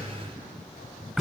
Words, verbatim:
(no speech)